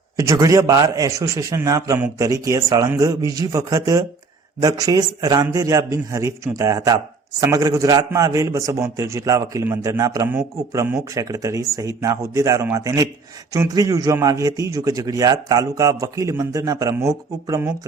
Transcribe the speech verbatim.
ઝઘડિયા બાર એસોસિએશનના પ્રમુખ તરીકે સળંગ બીજી વખત દક્ષેશ રાંદેરિયા બિનહરીફ ચૂંટાયા હતા. સમગ્ર ગુજરાતમાં આવેલ બસો બોતેર જેટલા વકીલ મંડળના પ્રમુખ, ઉપપ્રમુખ, સેક્રેટરી સહિતના હોદ્દેદારો માટેની ચૂંટણી યોજવામાં આવી હતી. જોકે ઝઘડિયા તાલુકા વકીલ મંડળના પ્રમુખ, ઉપપ્રમુખ